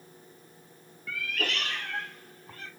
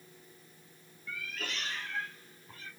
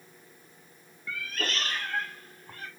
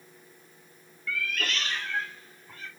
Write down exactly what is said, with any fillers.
(no speech)